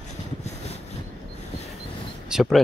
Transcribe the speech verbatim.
Все правильно.